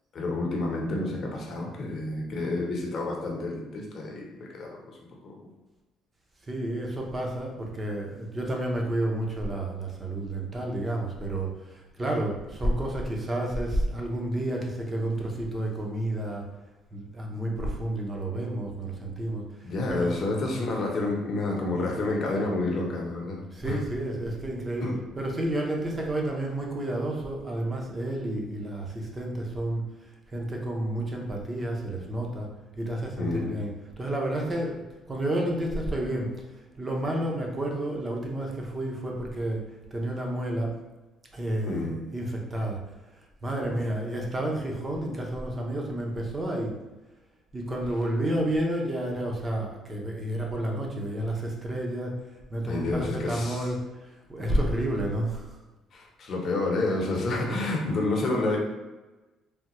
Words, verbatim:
Pero últimamente no sé qué ha pasado, que, que he visitado bastante el dentista y me he quedado pues un poco... Sí, eso pasa porque yo también me cuido mucho la, la salud dental, digamos, pero claro, son cosas, quizás es algún día que se quedó un trocito de comida muy profundo y no lo vemos, no lo sentimos. Ya, Pero eso, esta es una reacción, una como reacción en cadena muy loca, la verdad. sí, sí, es, es que increíble. Pero sí, yo el dentista que voy también es muy cuidadoso, además él y, y la asistente son gente con mucha empatía, se les nota y te hace sentir Mm. bien. Entonces la verdad es que cuando yo voy al dentista estoy bien. Lo malo, me acuerdo, la última vez que fui fue porque tenía una muela eh, Mm. infectada. Madre mía, y estaba en Gijón, en casa de unos amigos, y me empezó ahí. Y cuando volví a Oviedo ya era, o sea, que ve- y era por la noche, veía las estrellas, me tomé Ay un Dios, es que es, paracetamol. Es horrible, ¿no? es lo peor, ¿eh? O sea, es- no sé dónde hay